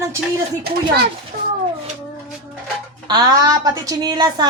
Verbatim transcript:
ng chinilas ni Kuya. Ah, pati chinilas ha.